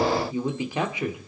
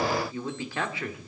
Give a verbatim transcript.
you would be captured.